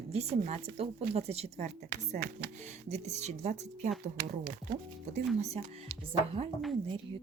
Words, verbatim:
вісімнадцятого по двадцять четверте серпня дві тисячі двадцять п'ятого року подивимося загальну енергію